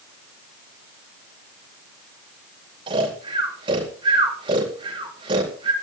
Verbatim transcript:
(no speech)